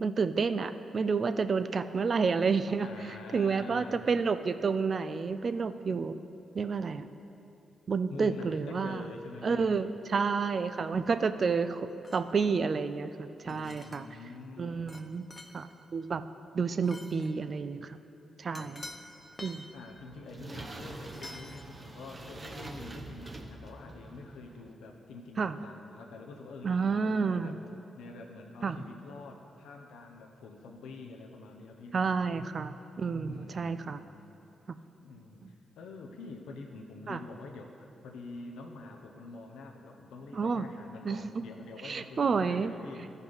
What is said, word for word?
มันตื่นเต้นน่ะ ไม่รู้ว่าจะโดนกัดเมื่อไร อะไรอย่างเงี้ย ถึงแม้ว่าจะไปหลบอยู่ตรงไหน ไปหลบอยู่ เรียกว่าอะไรอะ บนตึก หรือว่า เออ ใช่ค่ะ มันก็จะเจอ ค ซอมบี้ อะไรอย่างเงี้ยค่ะ ใช่ค่ะ อืม ค่ะ ดูแบบดูสนุกดี อะไรอย่างเงี้ยค่ะ ใช่ อืม อ่า จริง ๆ อันนี้ ก็เคยได้ยิน แต่ว่าอาจจะยังไม่เคยดูแบบจริง ค่ะ ๆ จัง ๆ นะครับ แต่เราก็รู้สึกว่า เออ อมัา นก็เป็นแนวแบบ แนวแบบเหมือนเอาค่ชีะ วิตรอดท่ามกลางแบบฝูงซอมบี้ อะไรประมาณนี้อะพี่ใชเนาะ ่ค่ะ อืม ใช่ค่ะ ค่ะ อืม เออ พี่พอดีผม ผมคลื่ะ มบอกว่า เดี๋ยว พอดีน้องหมาผมมันมองหน้าผมแล้ว ผมต้องรีบอ๋อ ไปให้อาหารมันก่อน เดี๋ยว เดี๋ยวไว้มาคุโยกันใหม่โอ๊ย นะครับพี่